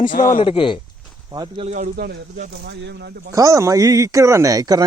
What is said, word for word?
మనిషి రావాలి ఇక్కడికి పాతికలుగా అడుగుతాను. కాదమ్మా ఇక్కడ రండి, ఇక్కడ